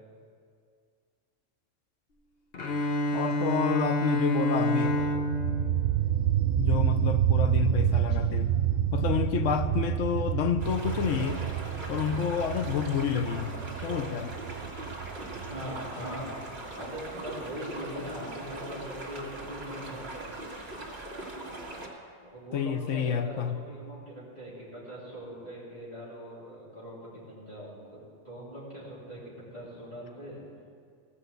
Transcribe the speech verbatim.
और तो और आपने भी बोला अभी, जो मतलब पूरा दिन पैसा लगाते हैं, मतलब उनकी बात में तो दम तो कुछ नहीं है, और उनको आदत बहुत बुरी लगी। क्या बोलते हैं? सही है, सही है आपका। अमाउंट रखते हैं कि पचास सौ रुपए के डालो और करोड़पति बन जाओ, तो हम लोग क्या सोचते हैं कि पचास सौ डाल दे